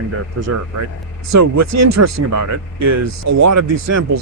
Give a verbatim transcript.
to preserve, right? So what's interesting about it is a lot of these samples